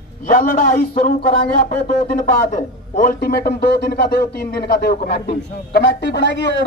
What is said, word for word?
या लड़ाई शुरू करांगे अपने दो दिन बाद। अल्टीमेटम दो दिन का दो, तीन दिन का दो। कमेटी कमेटी बनाएगी।